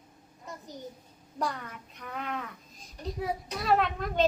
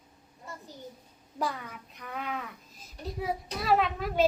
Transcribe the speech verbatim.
ก็สี่บาทค่ะอันนี้คือน่ารักมากเลย